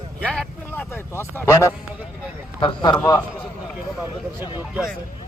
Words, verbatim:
तर सर्व मार्गदर्शन योग्य असेल.